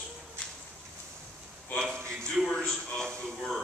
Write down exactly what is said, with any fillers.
but be doers of the word.